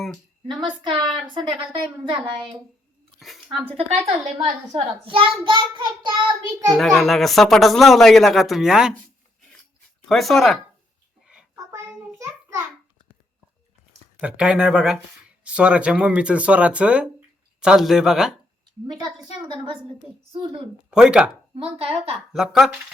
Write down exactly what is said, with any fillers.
नमस्कार, संध्याकाळचा टायमिंग झालाय. आमचं तर काय चाललंय माझं स्वराचं लागा लागा सपाटाच लावला गेला का तुम्ही? हा होय स्वरा. तर काय नाही बघा, स्वराच्या मम्मीचं स्वराचं चाललंय बघा. मिठातलं शेंगदाणा बसलं ते सोलून. होय का? मग काय हो का लक्का